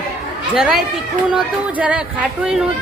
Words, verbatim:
જરાય તીખું નહોતું, જરાય ખાટું નહોતું.